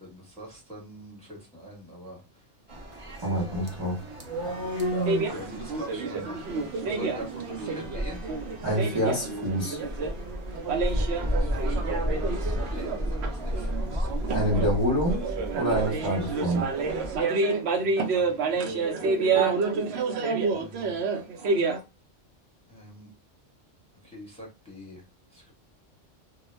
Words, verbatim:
Wenn du es sagst, dann fällt es mir ein, aber ich komme halt nicht drauf. Ein Versfuß. Eine Wiederholung oder eine Frageform? Madrid, Madrid, Valencia, Sevilla. Sevilla. Ähm, okay, ich sag B.